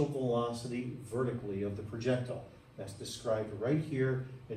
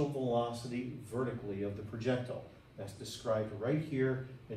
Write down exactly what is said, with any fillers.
velocity vertically of the projectile. That's described right here in